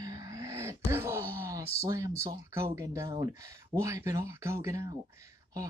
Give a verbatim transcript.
Oh, slams Hulk Hogan down, wiping Hulk Hogan out.